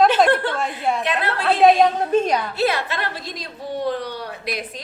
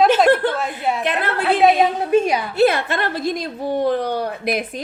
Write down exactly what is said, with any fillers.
Kenapa gitu wajar? Karena begini, ada yang lebih ya? Iya, karena begini Bu Desi,